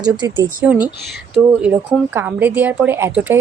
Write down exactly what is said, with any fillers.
আজ অব্দি দেখিও নি। তো এরকম কামড়ে দেওয়ার পরে এতটাই